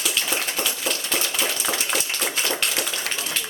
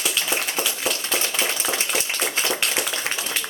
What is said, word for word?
(no speech)